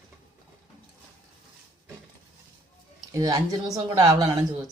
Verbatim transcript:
இது அஞ்சு நிமிஷம் கூட அவ்வளோ நனைஞ்சு போச்சு.